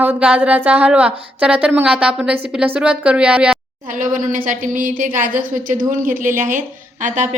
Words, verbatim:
आहोत गाजराचा हलवा। चला तर मग आता आपण रेसिपीला सुरुवात करूया। हलवा बनवण्यासाठी मी इथे गाजर स्वच्छ धुवून घेतलेले आहेत। आता